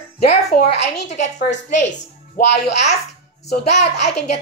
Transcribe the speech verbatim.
Therefore, I need to get first place. Why, you ask? So that I can get